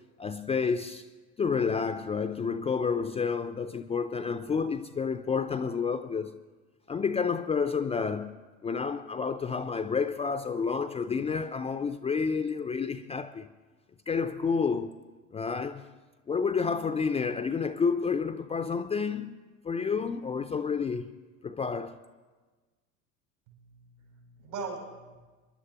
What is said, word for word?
a space to relax, right? To recover ourselves. That's important. And food, it's very important as well because I'm the kind of person that when I'm about to have my breakfast or lunch or dinner, I'm always really, really happy. It's kind of cool, right? What would you have for dinner? Are you gonna cook or are you gonna prepare something for you, or it's already prepared? Well,